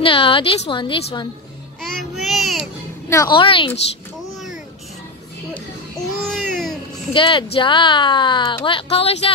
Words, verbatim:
No, this one, this one. Uh, red. No, orange. Orange. Orange. Good job. What color is that?